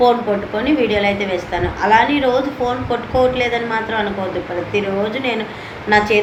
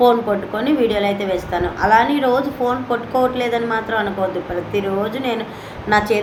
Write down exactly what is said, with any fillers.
Phone కొట్టుకొని వీడియోలు అయితే వేస్తాను. అలానే రోజు ఫోన్ కొట్టుకోవట్లేదని మాత్రం అనుకోవద్దు. ప్రతిరోజు నేను నా చేతి